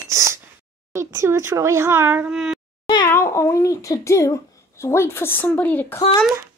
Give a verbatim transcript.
Me too, it's really hard. Now, all we need to do is wait for somebody to come.